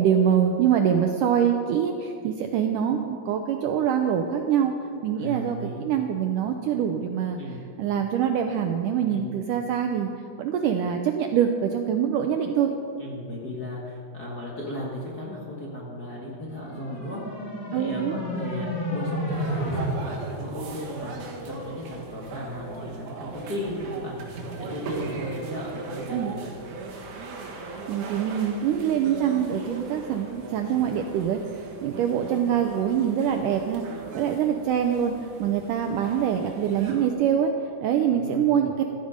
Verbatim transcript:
đều màu, nhưng mà để mà soi kỹ thì sẽ thấy nó có cái chỗ loang lổ khác nhau. Mình nghĩ là do cái kỹ năng của mình nó chưa đủ để mà làm cho nó đẹp hẳn, nếu mà nhìn từ xa xa thì vẫn có thể là chấp nhận được ở trong cái mức độ nhất định thôi. Ừm, bởi vì là, à, gọi là, tự làm thì chắc chắn là không thể bằng là đi thuê thợ rồi, đúng không? Vậy, Ừ, à, đúng. còn về môi trường nhà thì sao? Bạn đã có ưu tiên là chọn những cái sản phẩm nào mà có cái sản phẩm công ty hay bạn sẽ ưu tiên cho thuê thợ để bạn chọn? Ừm. Ừm, thì mình cứ lên chăn ở trên các sàn sàn thương mại điện tử ấy, những cái bộ chăn ga gối nhìn rất là đẹp ha, với lại rất là trend luôn, mà người ta bán rẻ, đặc biệt là những ngày sale ấy. Đấy, thì mình sẽ mua những cái